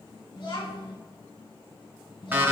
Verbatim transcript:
Yes.